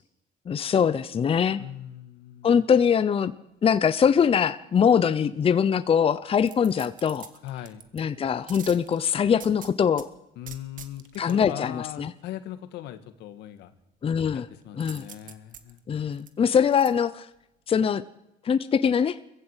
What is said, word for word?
そうですうーね。ん。ほんとにあの、なんかそういう風なモードに自分がこう入り込んじゃうと、はい。なんかほんとにこう最悪のことをうーん、結構、考えちゃいますああ、ね。最悪のことまでちょっと思いがうん、至ってしまうんですうん、ね。うん。ま、それはあの、その短期的なね